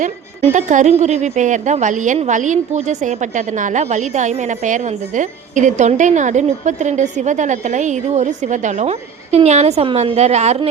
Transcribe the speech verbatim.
இந்த கருங்குருவி பெயர் தான் வலியன். வலியன் பூஜை செய்யப்பட்டதுனால வலிதாயம் என பெயர் வந்தது. இது தொண்டை நாடு முப்பத்தி ரெண்டு சிவதலத்தில் இது ஒரு சிவதலம். ஞான சம்பந்தர், அருண